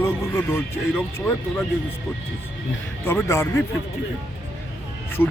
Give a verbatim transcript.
লোকগুলো ধরছে, এইরকম সময় তোরা জিনিস করছিস, তবে ডারবি ফিফটি ফিফটি।